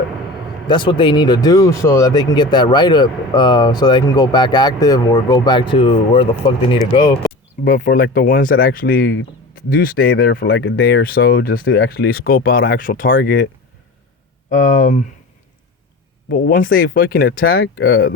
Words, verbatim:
that's what they need to do so that they can get that write-up, uh, so they can go back active or go back to where the fuck they need to go. But for like the ones that actually do stay there for like a day or so just to actually scope out an actual target, um, but once they fucking attack, uh,